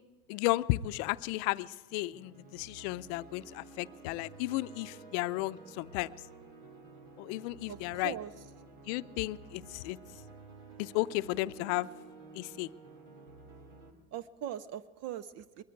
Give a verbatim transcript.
young people should actually have a say in the decisions that are going to affect their life, even if they are wrong sometimes, or even if they are right. Do you think it's it's it's okay for them to have a say? Of course, of course. It's, it,